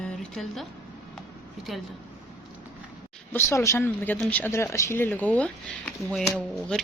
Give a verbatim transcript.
ريتيل ده ريتيل ده. بصوا علشان بجد مش قادره اشيل اللي جوه، وغير